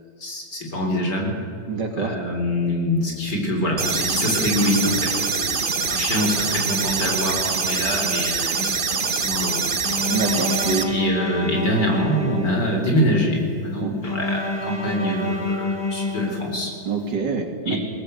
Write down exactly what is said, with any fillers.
C c'est pas envisageable. D'accord. Hem, ce qui fait que voilà, on s'est dit: «Ça serait égoïste, en fait». Un chien, on serait très content de l'avoir quand on est là, mais D'accord. et heu, et dernièrement, on a déménagé. Maintenant, dans la campagne, heu, sud de la France OK. et